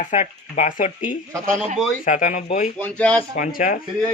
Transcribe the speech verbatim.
বাষট্টি সাতানব্বই সাতানব্বই পঞ্চাশ পঞ্চাশ